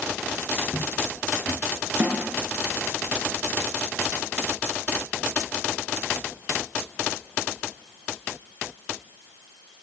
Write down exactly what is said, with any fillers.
(no speech)